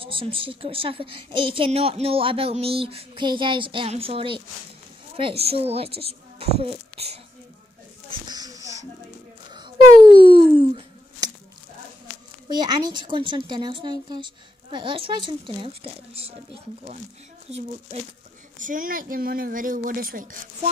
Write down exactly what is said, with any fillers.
some secret stuff that you cannot know about me. Okay, guys, uh, I'm sorry. Right, so let's just put. Woo! Well, yeah, I need to go on something else now, guys. Right, let's try something else, guys. That we can go on because like soon, like in one video, we'll just like.